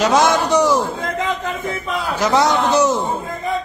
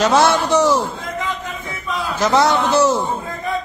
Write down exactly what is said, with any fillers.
जवाब दो, जवाब दो।